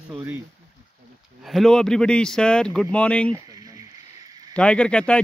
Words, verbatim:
Hello everybody sir, good morning. Tiger कहता है